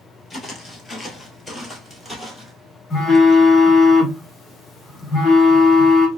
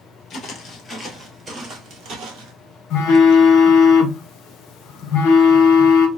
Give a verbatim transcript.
(no speech)